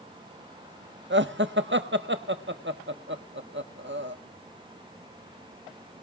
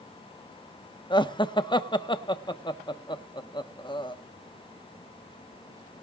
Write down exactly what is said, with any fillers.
(no speech)